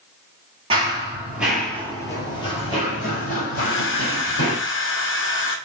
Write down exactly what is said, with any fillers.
(no speech)